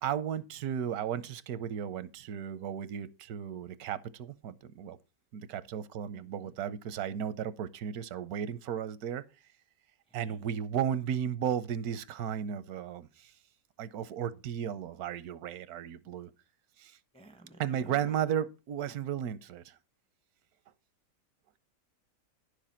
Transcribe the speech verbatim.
I want to I want to escape with you. I want to go with you to the capital, or the, well, the capital of Colombia, Bogota, because I know that opportunities are waiting for us there, and we won't be involved in this kind of uh, like of ordeal of are you red, are you blue? Yeah, And man. my grandmother wasn't really into it.